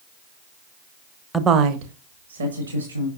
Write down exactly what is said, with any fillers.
Abide, said Sir Tristram.